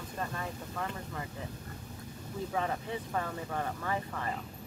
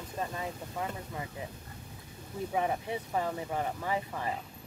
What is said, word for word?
Scott and I at the farmer's market, we brought up his file and they brought up my file.